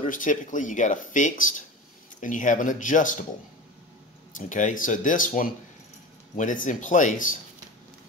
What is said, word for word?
typically you got a fixed and you have an adjustable. Okay, so this one, when it's in place,